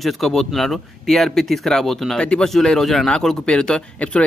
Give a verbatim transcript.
చేసుకోబోతున్నారు, TRP తీసుకురాబోతున్నారు. Thirty first July రోజున నా కొడుకు పేరుతో ఎపిసోడ్